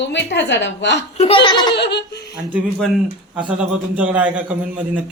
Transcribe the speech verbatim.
मिठा डब्बा. आणि तुम्ही पण असा डबा तुमच्याकडे आहे का कमेंट मध्ये नक्की